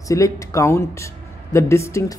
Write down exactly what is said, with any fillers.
Select count the distinct